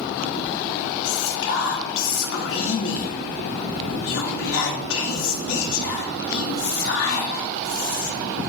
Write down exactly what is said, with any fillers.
Stop screaming. Your blood tastes bitter in silence.